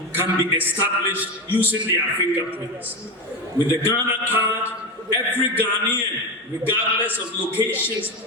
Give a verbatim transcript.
can be established using their fingerprints. With the Ghana card, every Ghanaian, regardless of locations,